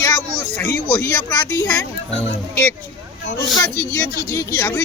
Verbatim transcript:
क्या वो सही वही अपराधी है? एक दूसरा चीज ये चीज है कि अभी